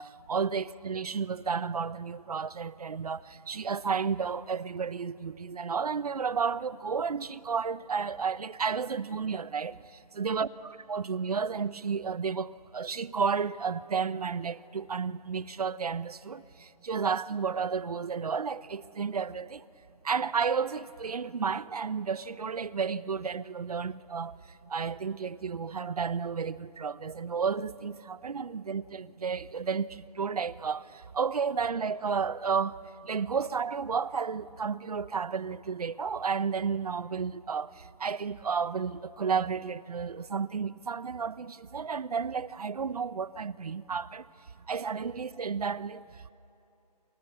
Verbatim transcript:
all the explanation was done about the new project, and uh, she assigned uh, everybody's duties and all, and we were about to go, and she called, uh, I, like I was a junior, right? So they were a bit more juniors, and she uh, they were uh, she called uh, them, and like to un- make sure they understood. She was asking what are the rules and all, like explained everything, and I also explained mine, and uh, she told like very good, and you have learned, uh, I think like you have done a very good progress, and all these things happened. And then then, like, then she told like uh, okay, then like uh, uh, like go start your work, I'll come to your cabin a little later, and then uh, we'll uh, I think uh, we'll collaborate little, something something something she said. And then like I don't know what my brain happened, I suddenly said that like